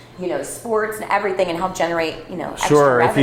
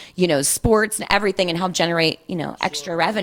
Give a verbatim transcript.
you know, sports and everything and help generate, you know, extra sure, revenue.